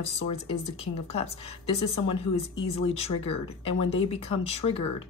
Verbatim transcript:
of Swords is the King of Cups. This is someone who is easily triggered, and when they become triggered,